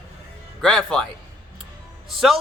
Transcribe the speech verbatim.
Graphite. So